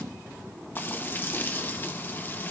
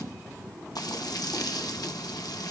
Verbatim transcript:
(no speech)